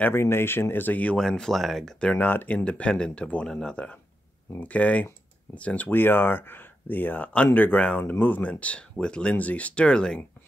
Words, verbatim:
Every nation is a U N flag. They're not independent of one another. Okay? And since we are the uh, underground movement with Lindsey Stirling,